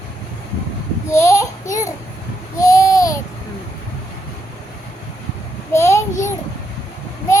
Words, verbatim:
ஏர் ஏர் வேர்